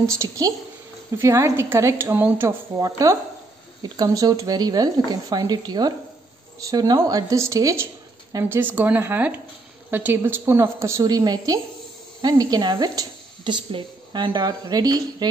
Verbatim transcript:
sticky. If you add the correct amount of water, it comes out very well. You can find it here. So now at this stage, I'm just gonna add a tablespoon of kasuri methi and we can have it displayed and are ready. ready